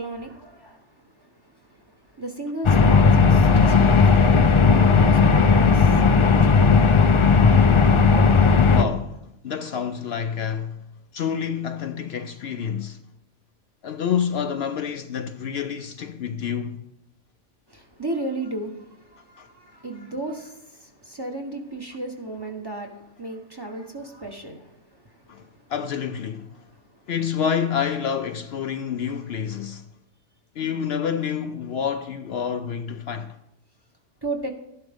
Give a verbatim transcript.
Morning. The singer's Wow, that sounds like a truly authentic experience. And those are the memories that really stick with you. they really do. It those serendipitous moments that make travel so special. Absolutely. It's why I love exploring new places. You never knew what you are going to find. Totally.